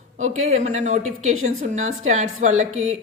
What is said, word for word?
okay, ఏమైనా notifications ఉన్నా stats వాళ్ళకి